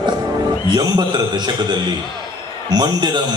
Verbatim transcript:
ಎಂಬತ್ತರ ದಶಕದಲ್ಲಿ ಮಂಡ್ಯದ